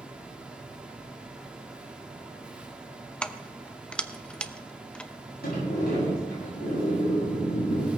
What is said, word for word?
(no speech)